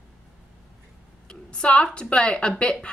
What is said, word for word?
soft, but a bit